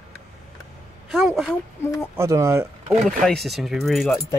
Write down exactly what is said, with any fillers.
How, how, what? I don't know. All the cases seem to be really, like,